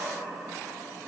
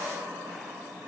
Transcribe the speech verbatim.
(no speech)